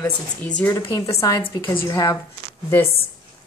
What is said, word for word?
It's easier to paint the sides because you have this